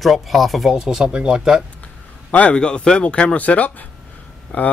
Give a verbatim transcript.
drop half a volt or something like that. Oh yeah, we got the thermal camera set up.